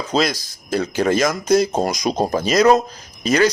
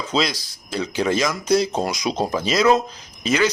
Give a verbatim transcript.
pues el creyente con su compañero y